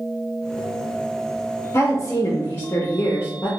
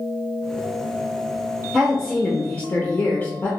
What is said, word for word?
Haven't seen him in these thirty years, but